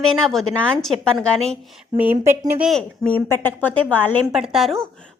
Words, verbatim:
వేనా వదినా అని చెప్పాను, కానీ మేం పెట్టినవే, మేం పెట్టకపోతే వాళ్ళేం పెడతారు,